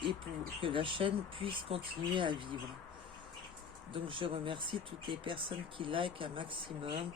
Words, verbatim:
et pour que la chaîne puisse continuer à vivre. Donc je remercie toutes les personnes qui likent un maximum,